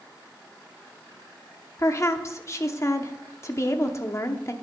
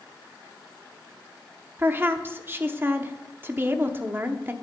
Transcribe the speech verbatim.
"Perhaps," she said, "to be able to learn things."